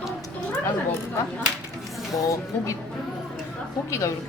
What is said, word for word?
나도 먹을까? 뭐 고기 고기가 이렇게